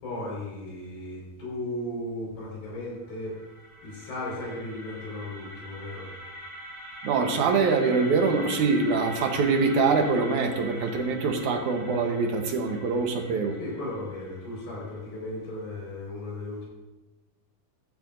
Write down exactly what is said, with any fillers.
Poi tu praticamente il sale sai che devi metterlo all'ultimo, vero? No, il sale a dire il vero sì, la faccio lievitare e poi lo metto perché altrimenti ostacola un po' la lievitazione, quello lo sapevo. Sì, quello va bene, tu sai praticamente una delle ultime